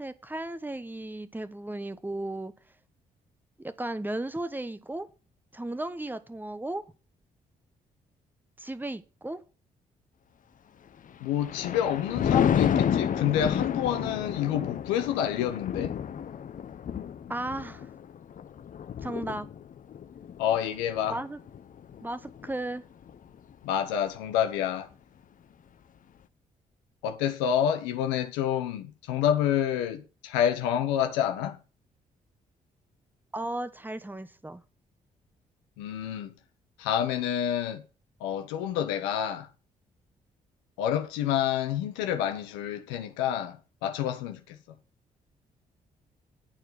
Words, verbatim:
하얀색, 하얀색이 대부분이고, 약간 면 소재이고, 정전기가 통하고, 집에 있고, 뭐 집에 없는 사람도 있겠지. 근데 한동안은 이거 못 구해서 난리였는데. 아, 정답. 어, 얘기해봐. 마스, 마스크. 맞아, 정답이야. 어땠어? 이번에 좀 정답을 잘 정한 것 같지 않아? 어, 잘 정했어. 음, 다음에는 어, 조금 더 내가 어렵지만 힌트를 많이 줄 테니까 맞춰봤으면 좋겠어.